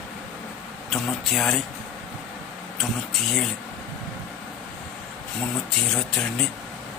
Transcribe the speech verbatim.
தொண்ணூற்றி ஆறு தொண்ணூற்றி ஏழு முந்நூற்றி இருபத்தி ரெண்டு